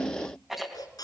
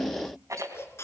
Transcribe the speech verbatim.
(no speech)